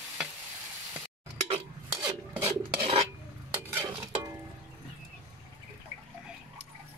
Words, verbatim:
(no speech)